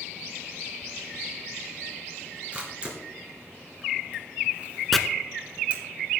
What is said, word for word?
(no speech)